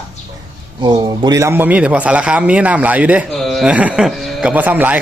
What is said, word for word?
โอ้บุรีรัมย์บ่มีแต่พอสารคามมีน้ำหลายอยู่เด้กับบ่ซ้ำหลาย